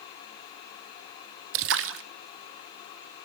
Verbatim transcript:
(no speech)